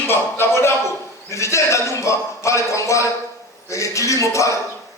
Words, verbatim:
nyumba la Bodako, nilijenga nyumba pale kwa Ngwale, kwenye kilimo pale.